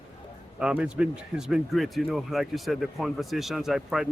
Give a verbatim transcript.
Um, it's been it's been great, you know, like you said, the conversations. I pride